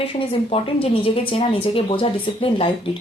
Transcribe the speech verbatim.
is important যে নিজেকে চেনা, নিজেকে বোঝা, ডিসিপ্লিন লাইফ লিড